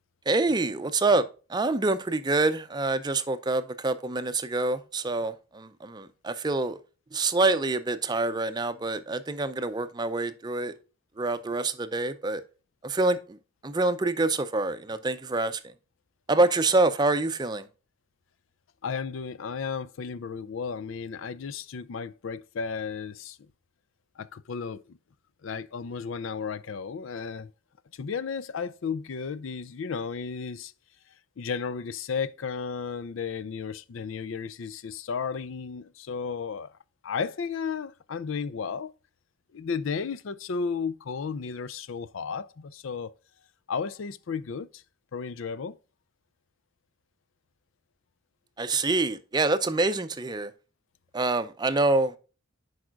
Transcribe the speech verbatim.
Hey, what's up? I'm doing pretty good. Uh, I just woke up a couple minutes ago, so I'm, I'm I feel slightly a bit tired right now, but I think I'm gonna work my way through it throughout the rest of the day. But I'm feeling I'm feeling pretty good so far. You know, thank you for asking. How about yourself? How are you feeling? I am doing. I am feeling very well. I mean, I just took my breakfast a couple of like almost one hour ago. Uh, to be honest, I feel good. Is you know is January the second. The new Year's, the New Year is, is starting. So I think uh, I'm doing well. The day is not so cold, neither so hot, but so I would say it's pretty good, pretty enjoyable. I see. Yeah, that's amazing to hear. Um, I know.